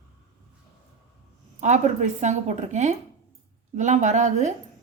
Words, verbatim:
Offer price தாங்க போட்டிருக்கேன். இதெல்லாம் வராது.